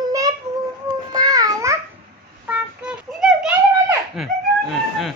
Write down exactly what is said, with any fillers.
Hmm, hmm, hmm.